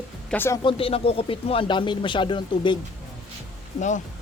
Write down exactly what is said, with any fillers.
Kasi ang konti ng kukupit mo, ang dami masyado ng tubig. No?